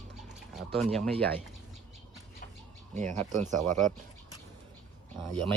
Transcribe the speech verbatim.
ต้นยังไม่ใหญ่นี่ครับต้นสวรสยังไม่